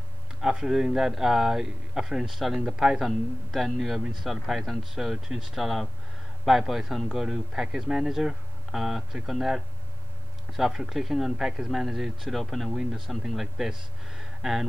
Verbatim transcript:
after doing that, uh, after installing the Python, then you have installed Python. So to install our ByPython, go to Package Manager, uh, click on that. So after clicking on Package Manager, it should open a window something like this, and